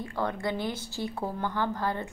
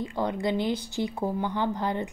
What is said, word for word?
और गणेश जी को महाभारत